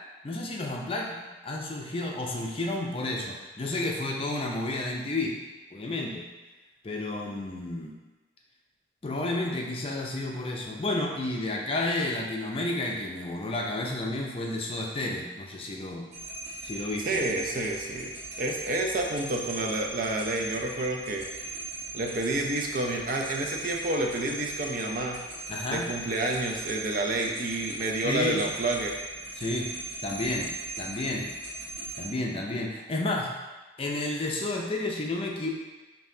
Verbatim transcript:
No sé si los Unplugged han surgido o surgieron por eso. Yo sé que fue toda una movida de M T V, obviamente, pero um, probablemente quizás haya sido por eso. Bueno, y de acá de Latinoamérica el que me voló la cabeza también fue el de Soda Stereo. No sé si lo, si lo viste. Sí, sí, sí. Es, esa junto con la, la ley. Yo recuerdo que le pedí el disco, en ese tiempo le pedí el disco a mi mamá. Ajá. De cumpleaños de la ley y me dio sí. la de los Unplugged. Sí, también, también, también, también. Es más, en el de Soda Stereo, si no me equivoco,